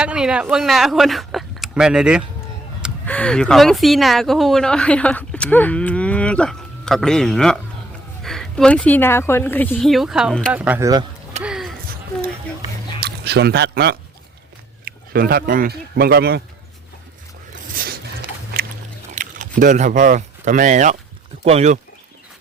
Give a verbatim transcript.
จักนี่นะเบิ่งหน้าคนแม่นเลยดิเบิ่งสีหน้าก็ฮู้เนาะอืมจ้ะคักดีเนาะเบิ่งสีหน้าคนก็สิหิวข้าวครับอ่ะถือว่าส่วนผักเนาะส่วนผักเบิ่งก่อนมึงเดินทับพ่อกับแม่เนาะกว้างอยู่